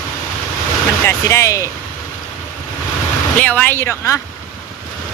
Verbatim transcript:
มันก็สิได้เลี้ยวไว้อยู่ดอกเนาะ